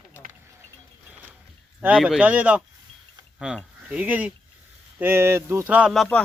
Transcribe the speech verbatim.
ਇਹ ਬੱਚਾ ਜੇ ਦਾ ਹਾਂ ਠੀਕ ਹੈ ਜੀ। ਤੇ ਦੂਸਰਾ ਅੱਲਾ